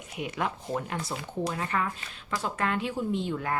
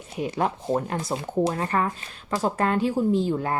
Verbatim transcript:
เหตุและผลอันสมควรนะคะประสบการณ์ที่คุณมีอยู่แล้ว